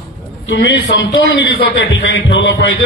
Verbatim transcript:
तुम्ही समतोल निधीचा त्या ठिकाणी ठेवला पाहिजे.